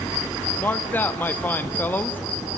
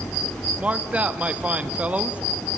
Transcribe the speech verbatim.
Mark that, my fine fellows.